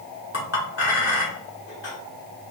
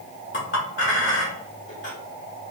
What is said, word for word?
(no speech)